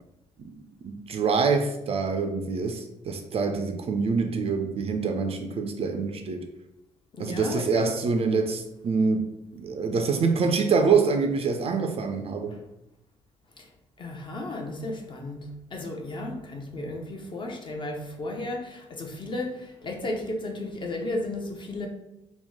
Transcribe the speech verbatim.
Drive da irgendwie ist, dass da diese Community irgendwie hinter manchen KünstlerInnen steht. Also ja. dass das erst so in den letzten, dass das mit Conchita Wurst angeblich erst angefangen habe. Aha, das ist ja spannend. Also ja, kann ich mir irgendwie vorstellen, weil vorher, also viele, gleichzeitig gibt es natürlich, also entweder sind es so viele